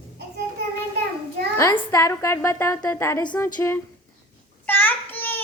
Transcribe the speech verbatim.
અંશ તારું કાર્ડ બતાવ તો તારે શું છે?